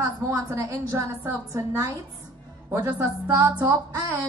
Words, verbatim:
I want to enjoy yourself tonight. We're just a start up and